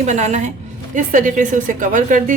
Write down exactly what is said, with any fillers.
बनाना है। इस तरीके से उसे कवर कर दीजिए।